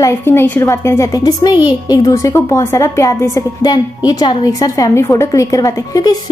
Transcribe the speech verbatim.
Life की नई शुरुआत करना चाहते हैं जिसमें ये एक दूसरे को बहुत सारा प्यार दे सके। देन ये चारों एक साथ फैमिली फोटो क्लिक करवाते हैं क्योंकि